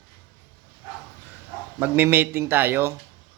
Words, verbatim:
Magme-mating tayo.